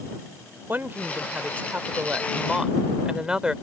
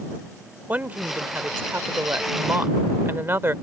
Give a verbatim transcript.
One kingdom had its capital at Mont, and another